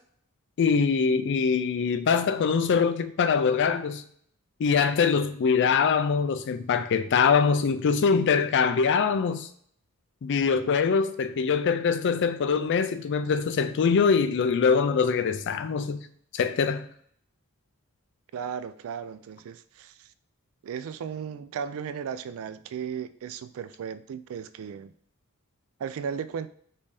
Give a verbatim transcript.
y, y basta con un solo clic para borrarlos. Y antes los cuidábamos, los empaquetábamos, incluso intercambiábamos videojuegos, de que yo te presto este por un mes y tú me prestas el tuyo y, lo- y luego nos los regresamos, etcétera. Claro, claro. Entonces, eso es un cambio generacional que es súper fuerte y pues que al final de cuentas